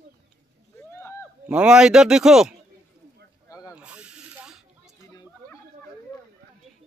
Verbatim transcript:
मामा इधर देखो।